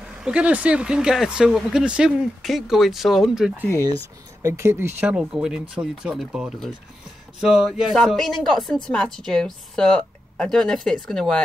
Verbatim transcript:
We're going to see if we can get it to, we're going to see if we can keep going to one hundred years and keep this channel going until you're totally bored of us. So, yeah. So, so I've been and got some tomato juice, so I don't know if it's going to work.